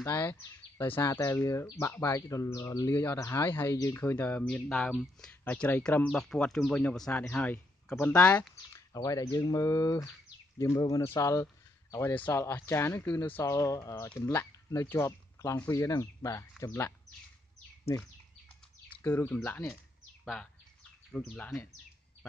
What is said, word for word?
แต่tại sao tại vì bạ bài rồi lia cho hái hay dương khơi là miền đàm trời cầm bọc quạt chung với nhau xa để hai cả vấn tay ở quay đại dương mơ dương mơ nó sol ở quay để sol ở trán nó cứ nó sol chấm lạ nơi chọp lòng phi nè bà chấm lạ nè cứ rung chấm lạ nè bà rung chấm lạ nè